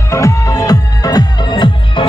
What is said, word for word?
(no speech)